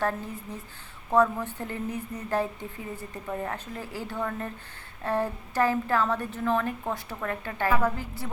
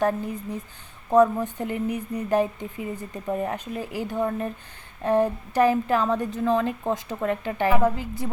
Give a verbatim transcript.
তার নিজ নিজ কর্মস্থলে নিজ নিজ দায়িত্বে ফিরে যেতে পারে। আসলে এই ধরনের টাইমটা আমাদের জন্য অনেক কষ্টকর একটা টাইম। স্বাভাবিক জীবন